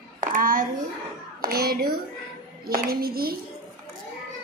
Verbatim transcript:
ఆరు ఏడు ఎనిమిది